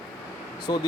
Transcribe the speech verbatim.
So